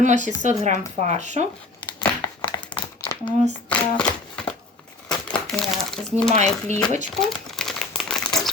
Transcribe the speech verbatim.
шістсот грам фаршу. Ось так. Я знімаю плівочку.